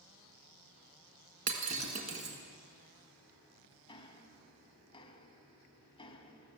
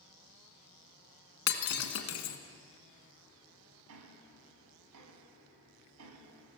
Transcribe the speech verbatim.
(no speech)